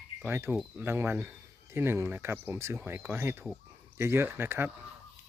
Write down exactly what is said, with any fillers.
ก็ให้ถูกรางวัลที่หนึ่งนะครับผมซื้อหวยก็ให้ถูกเยอะๆนะครับ